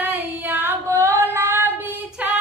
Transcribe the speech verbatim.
बोला